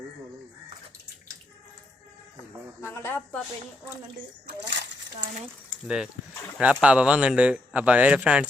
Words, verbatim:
ഞങ്ങളുടെ അപ്പാപ്പൻ വന്നിട്ടുണ്ട് കാണാൻ. അപ്പാപ്പ വന്നിട്ടുണ്ട്. അപ്പൊ ഫ്രാൻസ്